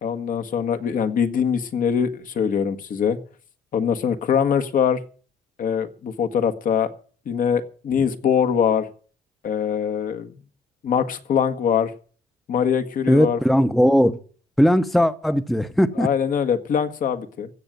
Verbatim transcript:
Ondan sonra yani bildiğim isimleri söylüyorum size. Ondan sonra Kramers var. E, bu fotoğrafta yine Niels Bohr var. E, Max Planck var. Maria Curie Evet, var. Planck o. Planck sabiti. Aynen öyle. Planck sabiti.